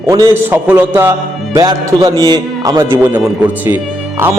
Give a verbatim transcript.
অনেক সফলতা ব্যর্থতা নিয়ে আমরা জীবনযাপন করছি।